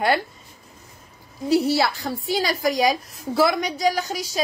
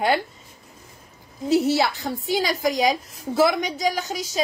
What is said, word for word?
اللي هي خمسين ألف ريال. غورميت ديال الخريش